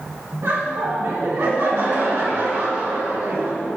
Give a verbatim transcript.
(no speech)